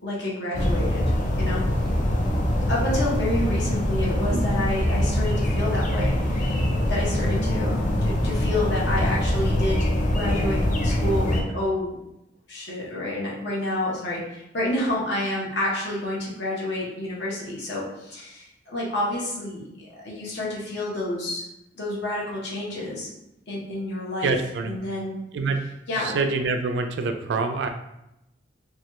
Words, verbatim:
like I graduated, you know? Up until very recently, it was that I, I started to feel that way. That I started to, to, to feel that I actually did graduate school and oh shit, right now, right now, sorry, right now I am actually going to graduate university. So like obviously you start to feel those those radical changes in, in your Yeah, it's life funny. and then You men yeah. said you never went to the prom. I